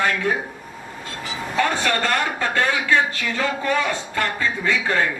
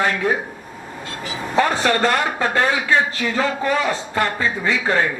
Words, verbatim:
और सरदार पटेल के चीजों को स्थापित भी करेंगे।